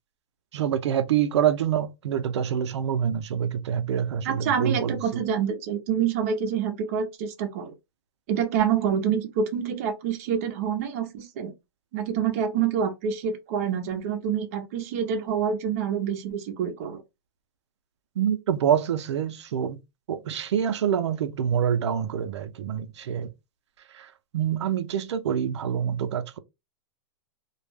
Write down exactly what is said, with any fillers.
সবাইকে হ্যাপি করার জন্য, কিন্তু এটা তো আসলে সম্ভব হয় না। সবাইকে তো হ্যাপি রাখা আসলে আচ্ছা আমি একটা কথা জানতে চাই, তুমি সবাইকে যে হ্যাপি করার চেষ্টা করো, এটা কেন করো? তুমি কি প্রথম থেকে অ্যাপ্রিসিয়েটেড হও নাই অফিসে, নাকি তোমাকে এখনো কেউ অ্যাপ্রিসিয়েট করে না, যার জন্য তুমি অ্যাপ্রিসিয়েটেড হওয়ার জন্য আরো বেশি বেশি করে করো? একটা বস আছে, সো সে আসলে আমাকে একটু মোরাল ডাউন করে দেয় কি, মানে সে আমি চেষ্টা করি ভালো মতো কাজ করতে।